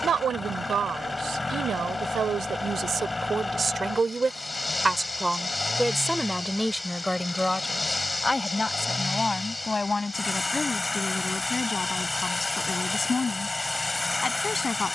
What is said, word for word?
Not one of them bars. You know, the fellows that use a silk cord to strangle you with? Asked Ron, who had some imagination regarding garages. I had not set an alarm, though I wanted to get up early to do a little repair job I had promised for early this morning. At first I thought